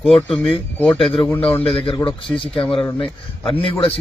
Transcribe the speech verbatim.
Court ఉంది, court ఎదురుగుండా ఉండే దగ్గర కూడా సీసీ కెమెరాలు ఉన్నాయి. అన్ని కూడా